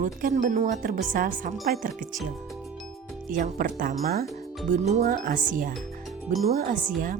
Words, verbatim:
Sebutkan benua terbesar sampai terkecil. Yang pertama, benua Asia. Benua Asia